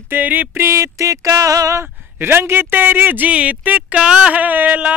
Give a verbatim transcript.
तेरी प्रीत का रंग तेरी जीत का है।